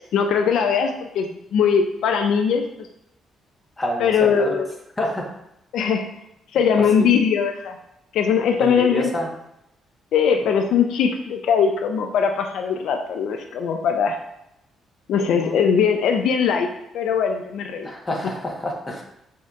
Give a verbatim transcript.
no creo que la veas porque es muy para niños, pues, ah, pero se llama Envidiosa, que es una, es también Envidiosa. Sí, pero es un chick flick ahí como para pasar el rato, no es como para, no sé, es, es bien, es bien light, pero bueno, me reí.